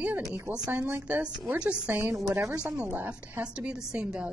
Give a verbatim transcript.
we have an equal sign like this, we're just saying whatever's on the left has to be the same value.